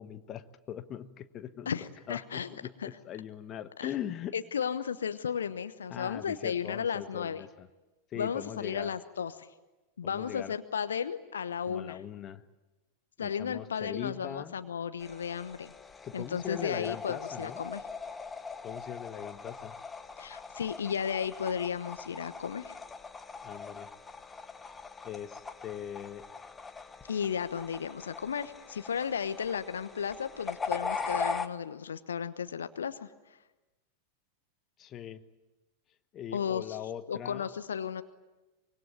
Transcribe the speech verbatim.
vomitar todo lo que nos acabamos de desayunar. Es que vamos a hacer sobremesa, o sea, ah, vamos a desayunar a las nueve. Sí, vamos a salir llegar. a las doce. Vamos a hacer pádel a la una. A la una. Saliendo del pádel nos vamos a morir de hambre. Entonces de ahí podemos ir a comer. Podemos ir de la Gran Plaza. Sí, y ya de ahí podríamos ir a comer. Ándale. Este... ¿Y de a dónde iríamos a comer? Si fuera el de ahí de la Gran Plaza, pues nos podemos quedar en uno de los restaurantes de la plaza. Sí. Y, o, o la otra... ¿O conoces alguno?